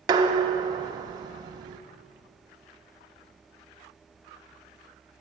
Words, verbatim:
(no speech)